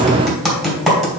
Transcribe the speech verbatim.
(no speech)